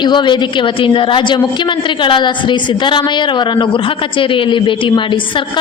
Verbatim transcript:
ಯುವ ವೇದಿಕೆ ವತಿಯಿಂದ ರಾಜ್ಯ ಮುಖ್ಯಮಂತ್ರಿಗಳಾದ ಶ್ರೀ ಸಿದ್ದರಾಮಯ್ಯರವರನ್ನು ಗೃಹ ಕಚೇರಿಯಲ್ಲಿ ಭೇಟಿ ಮಾಡಿ ಸರ್ಕಾರ